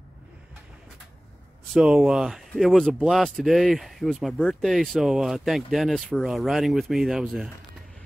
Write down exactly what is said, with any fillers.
So uh, it was a blast today. It was my birthday, so uh, thank Dennis for uh, riding with me. That was a